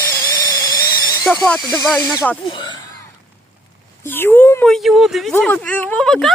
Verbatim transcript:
Все, хватить, давай назад. Ё-моё, дивіться. Вова, Вова,